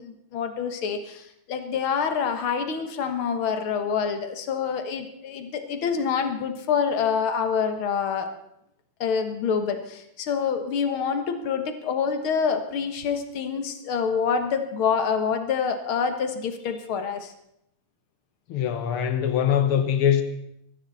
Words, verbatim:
what to say, like they are uh, hiding from our uh, world. So it, it it is not good for uh, our uh, uh, global. So we want to protect all the precious things uh, what the god uh, what the earth has gifted for us. Yeah, and one of the biggest